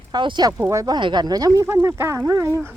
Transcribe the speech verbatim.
เขาเสียบผูกไว้บ่ให้กันก็ยังมีคนมากล้ามาอยู่